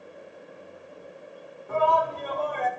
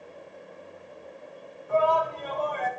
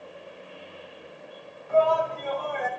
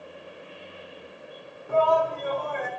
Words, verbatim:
Rock your